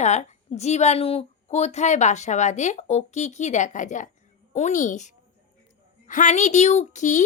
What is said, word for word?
জীবাণু কোথায় বাসা বাঁধে ও কী কী দেখা যায়? উনিশ হানিডিউ কি?